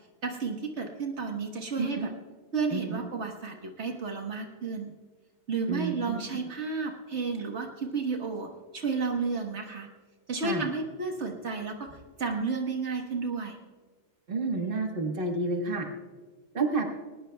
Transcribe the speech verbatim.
กับสิ่งที่เกิดขึ้นตอนนี้จะช่วยให้แบบเพื่อนเห็นว่าประวัติศาสตร์อยู่ใกล้ตัวเรามากขึ้นหรือไม่ลองใช้ภาพเพลงหรือว่าคลิปวิดีโอช่วยเล่าเรื่องนะคะจะช่วยทำให้เพื่อนสนใจแล้วก็จำเรื่องได้ง่ายขึ้นด้วยอืมน่าสนใจดีเลยค่ะแล้วแบบ